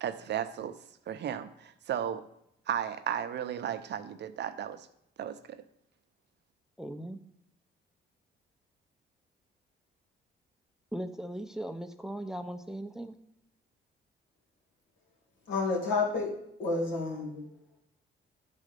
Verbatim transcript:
as vessels for him. So I I really liked how you did that. That was that was good. Amen. Miss Alicia or Miss Cora, y'all want to say anything? On the topic was um